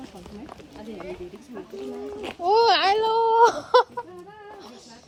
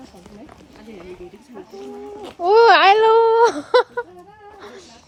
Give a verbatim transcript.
Oh, hello.